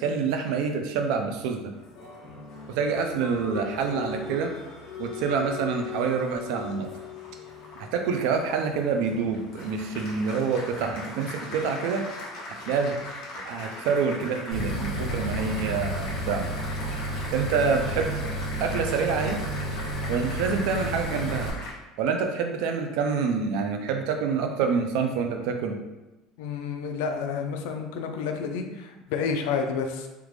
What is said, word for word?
خلي اللحمه ايه تتشبع بالصوص ده، وتاجي قافل الحله على كده وتسيبها مثلا حوالي ربع ساعه على النار. هتاكل كباب حله كده بيدوب، مش اللي هو قطع. تمسك القطعه كده هتلاقيها هتفرول كده في ايدك من كتر ما هي بتاع. انت بتحب اكله سريعه اهي ومش لازم تعمل حاجه جنبها، ولا انت بتحب تعمل كم يعني بتحب تاكل من اكتر من صنف وانت بتاكل؟ مم، لا، مثلا ممكن اكل الاكله دي بعيش عادي بس.